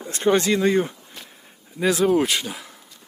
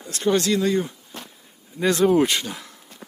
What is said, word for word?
з корзиною незручно.